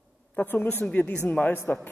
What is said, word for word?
Dazu müssen wir diesen Meister